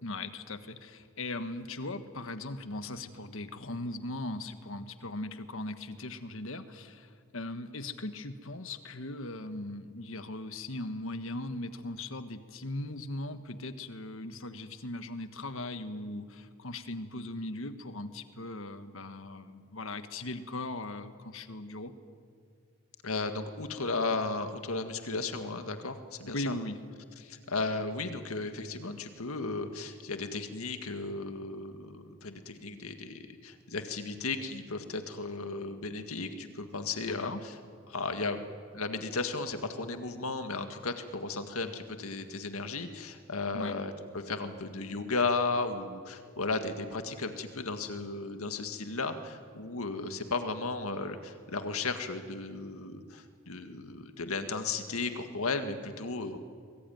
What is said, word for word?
Ouais, tout à fait et hem, tu vois, par exemple, bon ça c'est pour des grands mouvements, hein, c'est pour un petit peu remettre le corps en activité, changer d'air. Hem, est-ce que tu penses que, hem, il y aurait aussi un moyen de mettre en sorte des petits mouvements peut-être, heu, une fois que j'ai fini ma journée de travail ou quand je fais une pause au milieu pour un petit peu, heu, bah, voilà, activer le corps, heu, quand je suis au bureau? Heu, donc outre la outre la musculation, hein, d'accord? C'est bien Oui, oui, ça? oui. Heu, oui, donc heu, effectivement, tu peux, heu, il y a des techniques, heu, enfin des techniques, des des des activités qui peuvent être, heu, bénéfiques. Tu peux penser à D'accord. à il y a la méditation, c'est pas trop des mouvements, mais en tout cas, tu peux recentrer un petit peu tes tes énergies. Ouais. Heu, tu peux faire un peu de yoga ou voilà, des des pratiques un petit peu dans ce dans ce style-là où, heu, c'est pas vraiment, heu, la recherche de de de l'intensité corporelle, mais plutôt, heu